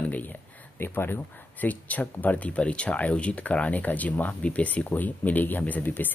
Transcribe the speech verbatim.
गई है। देख पा रहे हो, शिक्षक भर्ती परीक्षा आयोजित कराने का जिम्मा बीपीएससी को ही मिलेगी, हमेशा बीपीएससी